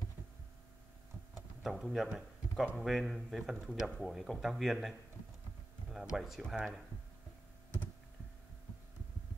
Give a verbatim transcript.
tổng thu nhập này cộng lên với phần thu nhập của cái cộng tác viên này là bảy triệu hai này.